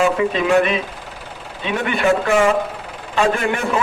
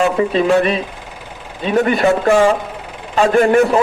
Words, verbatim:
ਸਿੰਘ ਚੀਮਾ ਜੀ, ਜਿਨ੍ਹਾਂ ਦੀ ਸਦਕਾ ਅੱਜ ਇੰਨੇ